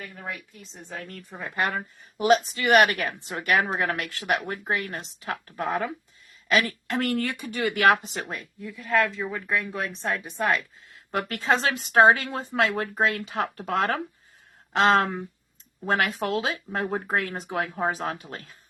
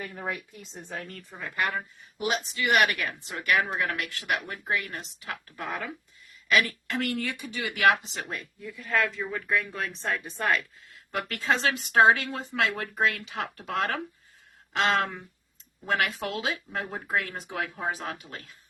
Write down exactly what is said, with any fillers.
the right pieces I need for my pattern. Let's do that again. So again, we're going to make sure that wood grain is top to bottom. And I mean, you could do it the opposite way. You could have your wood grain going side to side. But because I'm starting with my wood grain top to bottom, um, when I fold it, my wood grain is going horizontally.